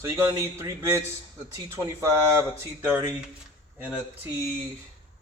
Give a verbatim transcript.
So you're gonna need three bits, a T twenty-five, a T thirty, and a T